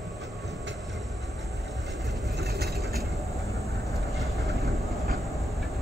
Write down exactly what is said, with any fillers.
(no speech)